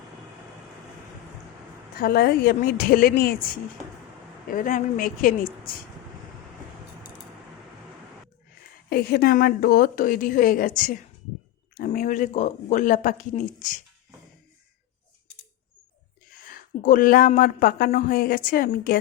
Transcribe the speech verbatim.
থালায় আমি ঢেলে নিয়েছি, এবারে আমি মেখে নিচ্ছি। এখানে আমার ডো তৈরি হয়ে গেছে, আমি এবারে গোল্লা পাকিয়ে নিচ্ছি। গোল্লা আমার পাকানো হয়ে গেছে, আমি গ্যাস